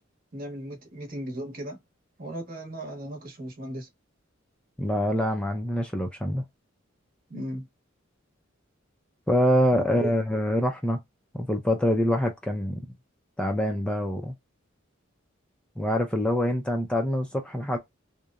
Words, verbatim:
نعمل ميت- ميتنج زوم كده، ونناقش في باشمهندس. لا لا، ما عندناش الاوبشن ده. مم. فرحنا. وفي الفترة دي الواحد كان تعبان بقى و... وعارف اللي هو انت انت قاعد من الصبح لحد